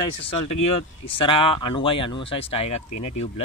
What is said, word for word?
size Salt गियोත් ඉස්සරහා අනූවයි අනූවයි size tyre එකක් තියෙන ටියුබ්ලස්